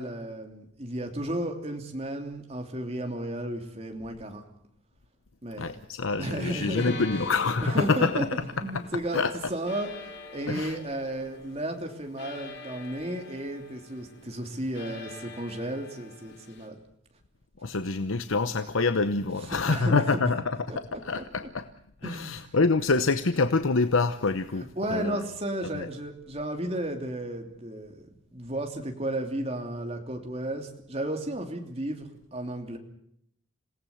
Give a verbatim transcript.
Euh, il y a toujours une semaine en février à Montréal où il fait moins quarante. Mais... Ouais, ça, j'ai jamais connu encore. C'est quand tu sors et euh, l'air te fait mal dans le nez et tes, tes sourcils euh, se congèlent, c'est, c'est, c'est malade. Ça a été une expérience incroyable à vivre. Oui, donc ça, ça explique un peu ton départ, quoi, du coup. Ouais, euh, non, c'est ça. J'ai, j'ai, j'ai envie de, de, de voir c'était quoi la vie dans la côte ouest. J'avais aussi envie de vivre en anglais.